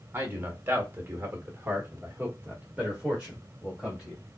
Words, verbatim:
I do not doubt that you have a good heart, and I hope that better fortune will come to you.